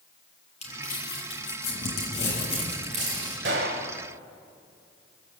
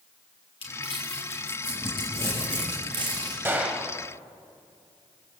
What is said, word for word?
(no speech)